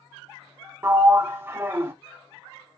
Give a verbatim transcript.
Doors two.